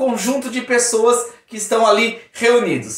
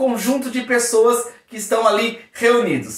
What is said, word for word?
conjunto de pessoas que estão ali reunidos.